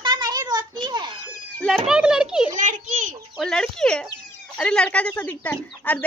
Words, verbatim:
नहीं रोती है। लड़का है कि लड़की? लड़की। वो लड़की है। अरे लड़का जैसा दिखता है।